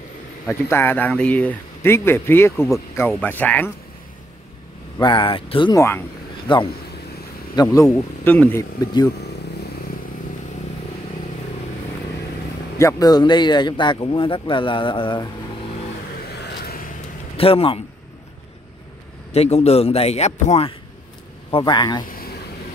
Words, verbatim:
Và chúng ta đang đi tiến về phía khu vực cầu Bà Sáng và thưởng ngoạn dòng dòng lưu Trương Bình Hiệp, Bình Dương. Dọc đường đi chúng ta cũng rất là, là, là thơ mộng. Trên con đường đầy ắp hoa, hoa vàng này.